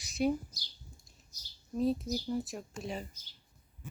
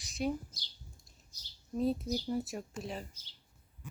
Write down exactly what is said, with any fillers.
Мій квітничок біля